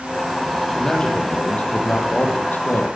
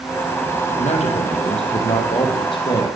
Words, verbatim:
She landed on the moon to kidnap all of its crew.